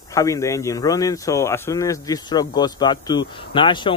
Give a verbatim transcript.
having the engine running. So as soon as this truck goes back to Nashon,